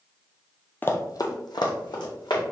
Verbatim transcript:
(no speech)